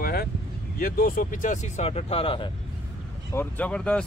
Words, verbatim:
है ये दो सौ पिचासी साठ अठारह है और जबरदस्त